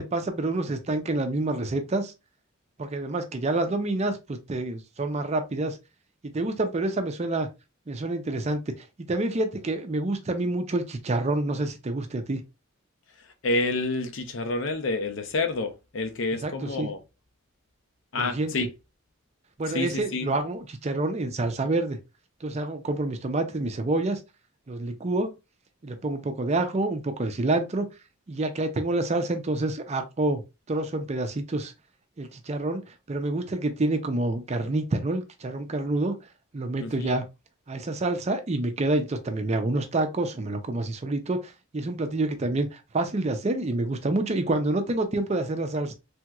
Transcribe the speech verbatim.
pasa, pero uno se estanca en las mismas recetas, porque además que ya las dominas, pues te son más rápidas y te gustan, pero esa me suena, me suena interesante. Y también fíjate que me gusta a mí mucho el chicharrón, no sé si te guste a ti. El chicharrón, el de, el de cerdo, el que es Exacto, sí, como... Ah, crujiente. sí, Bueno, sí, sí, ese lo sí. hago chicharrón en salsa verde. Entonces hago, compro mis tomates, mis cebollas, los licúo, y le pongo un poco de ajo, un poco de cilantro, y ya que ahí tengo la salsa, entonces hago trozo en pedacitos el chicharrón, pero me gusta el que tiene como carnita, ¿no? El chicharrón carnudo, lo meto Ujú. ya a esa salsa y me queda, y entonces también me hago unos tacos o me lo como así solito, y es un platillo que también fácil de hacer y me gusta mucho, y cuando no tengo tiempo de hacer la salsa